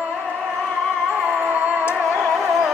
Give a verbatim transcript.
(no speech)